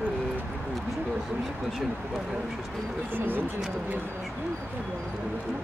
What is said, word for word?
Начальник управления общественного